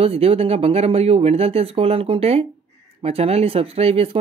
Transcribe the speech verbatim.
రోజు ఇదే విధంగా బంగారం మరియు వెండి ధరలు తెలుసుకోవాలనుకుంటే మా ఛానల్ని సబ్స్క్రైబ్ చేసుకోండి.